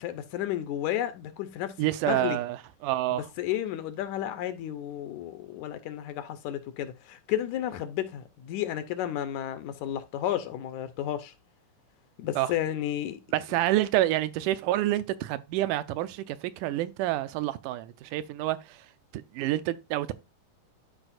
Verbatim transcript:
ف- بس انا من جوايا باكل في نفسي لسه. بغلي. اه. بس ايه، من قدامها لا عادي و... ولا كأن حاجه حصلت وكده. كده دي انا خبيتها، دي انا كده ما ما ما صلحتهاش او ما غيرتهاش. بس اه. يعني. بس هل انت يعني انت شايف حوار اللي انت تخبيها ما يعتبرش كفكرة اللي انت صلحتها؟ يعني انت شايف ان هو ت- اللي انت او